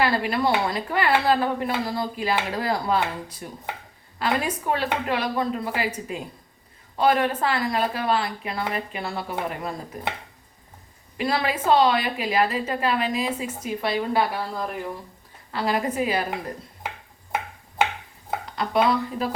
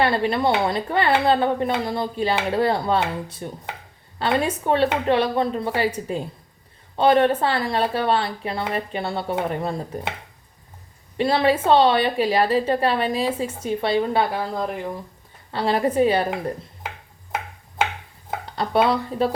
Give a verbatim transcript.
ആണ്. പിന്നെ മോനക്ക് വേണമെന്ന് പറഞ്ഞപ്പോൾ പിന്നെ ഒന്നും നോക്കിയില്ല, അങ്ങോട്ട് വാങ്ങിച്ചു. അവന് സ്കൂളിൽ കുട്ടികളൊക്കെ കൊണ്ടുവരുമ്പോൾ കഴിച്ചിട്ടേ ഓരോരോ സാധനങ്ങളൊക്കെ വാങ്ങിക്കണം വെക്കണം എന്നൊക്കെ പറയും വന്നിട്ട്. പിന്നെ നമ്മൾ ഈ സോയൊക്കെ ഇല്ലേ, അതായിട്ടൊക്കെ അവന് സിക്സ്റ്റി ഫൈവ് ഉണ്ടാക്കണം എന്ന് പറയും, അങ്ങനെയൊക്കെ ചെയ്യാറുണ്ട്. അപ്പോൾ ഇതൊക്കെ